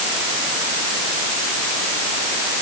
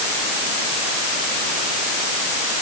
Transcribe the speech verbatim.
(no speech)